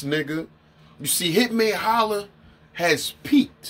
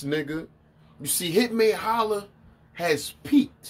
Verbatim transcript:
nigga. You see, Hit Me Holler has peaked.